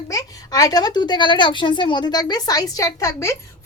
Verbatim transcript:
থাকবে, আর এটা আবার তুতে কালারের অপশনসের মধ্যে থাকবে, সাইজ চার্ট থাকবে,